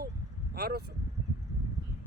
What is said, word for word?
arus